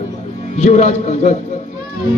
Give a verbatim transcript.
Yuvraj Angad